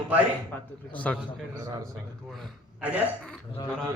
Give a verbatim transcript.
Pai? Sak. Aja?